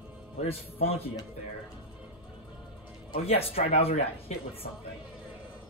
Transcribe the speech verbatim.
Where's Funky up there? Oh yes, Dry Bowser got hit with something.